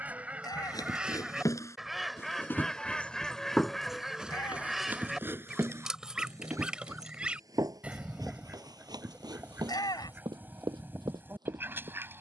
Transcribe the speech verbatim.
(no speech)